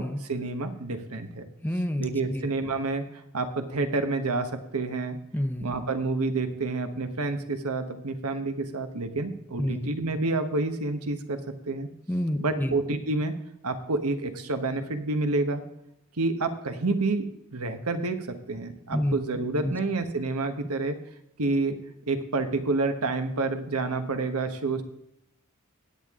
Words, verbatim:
Cinema different है। हुँ, देखिए जी। Cinema में आप थिएटर में जा सकते हैं, वहाँ हुँ, पर मूवी देखते हैं अपने फ्रेंड्स के साथ, अपनी फैमिली के साथ, लेकिन हुँ, ओटीटी में भी आप वही सेम चीज़ कर सकते हैं। हुँ, बट जी। ओटीटी में आपको एक एक्स्ट्रा बेनिफिट भी मिलेगा कि आप कहीं भी रहकर देख सकते हैं। हुँ, आपको ज़रूरत जी। नहीं है सिनेमा की तरह कि एक पर्टिकुलर टाइम पर जाना पड़ेगा शो